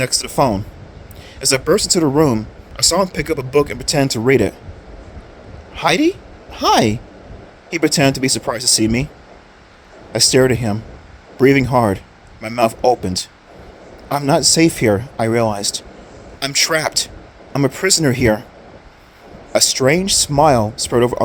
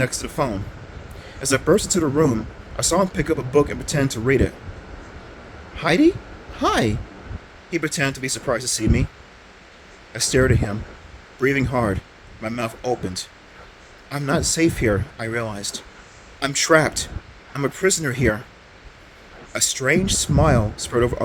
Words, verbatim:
next to the phone. As I burst into the room, I saw him pick up a book and pretend to read it. Heidi? Hi! He pretended to be surprised to see me. I stared at him, breathing hard, my mouth opened. I'm not safe here, I realized. I'm trapped. I'm a prisoner here. A strange smile spread over